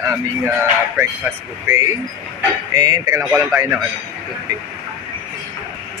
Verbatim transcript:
Aming uh, breakfast buffet. And teka lang, kuha lang tayo ng ano, toothpick.